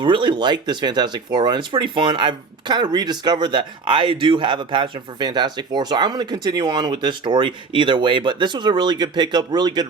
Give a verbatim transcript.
really like this Fantastic Four run. It's pretty fun. I've kind of rediscovered that I do have a passion for Fantastic Four, so I'm going to continue on with this story either way, but this was a really good pickup, really good